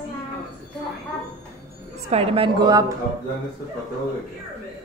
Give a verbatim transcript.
Spider-Man go up.